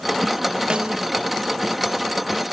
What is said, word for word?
(no speech)